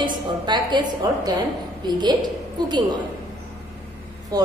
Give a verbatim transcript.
or packets or can we get cooking oil.